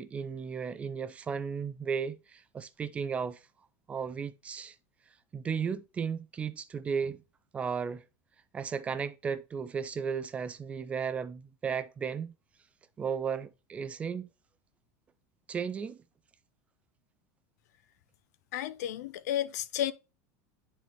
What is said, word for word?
in your in a fun way. Uh, speaking of uh, which, do you think kids today are as a connected to festivals as we were uh, back then? Over is it changing? I think it's changed